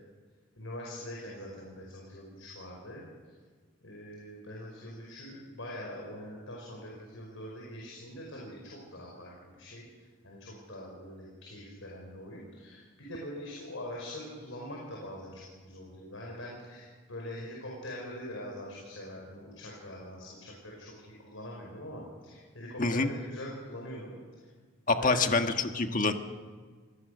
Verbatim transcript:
Üniversitedeyken zaten Battlefield üç vardı. Ee, Battlefield üçü bayağı oynadıktan sonra Battlefield dörde geçtiğinde tabii çok daha farklı bir şey. Yani çok daha böyle keyif veren bir oyun. Bir de böyle işte o araçları kullanmak da bazen çok güzel oluyor. Yani ben böyle helikopterleri biraz daha çok severdim. Uçaklardan, uçakları çok iyi kullanamıyorum ama Hı hı. helikopterleri güzel kullanıyorum. Apache ben de Ee, çok iyi kullan.